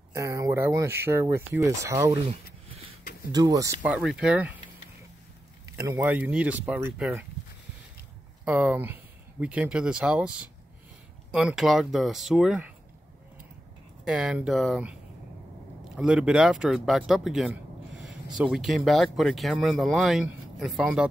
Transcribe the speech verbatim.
And what I want to share with you is how to do a spot repair and why you need a spot repair. Um, we came to this house, unclogged the sewer, and uh, a little bit after it backed up again. So we came back, put a camera in the line, and found out